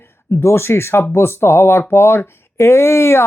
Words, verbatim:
দোষী সাব্যস্ত হওয়ার পর এই